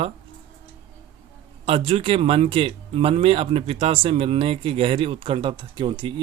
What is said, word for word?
अज्जू के मन के मन में अपने पिता से मिलने की गहरी उत्कंठा क्यों थी?